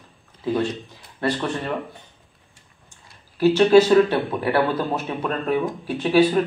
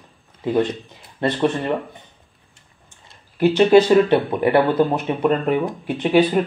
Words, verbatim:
ठीक अच्छे next question जा किचकेश्वरी टेम्पल एटा मोस्ट इंपोर्टेंट रहिबो किचकेश्वरी